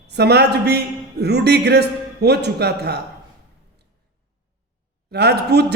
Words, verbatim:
समाज भी रूढ़िग्रस्त हो चुका था। राजपूत